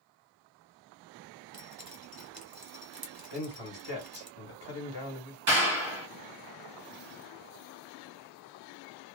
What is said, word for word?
Then comes debt and the cutting down of his